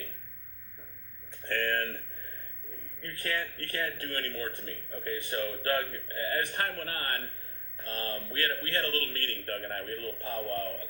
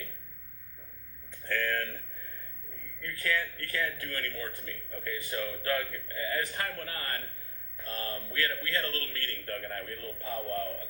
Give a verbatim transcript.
And you can't you can't do any more to me. Okay, so Doug, as time went on, um, we had a, we had a little meeting, Doug and I. We had a little powwow